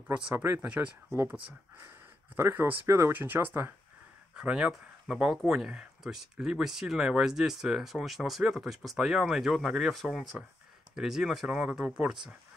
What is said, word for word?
просто сопреть, начать лопаться. Во-вторых, велосипеды очень часто хранят на балконе. То есть либо сильное воздействие солнечного света, то есть постоянно идет нагрев солнца. Резина все равно от этого портится.